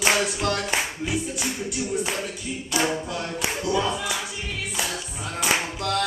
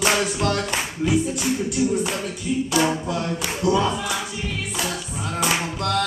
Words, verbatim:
life's like. Least that you can do is let me keep your bike. Off my Jesus, right on my bike.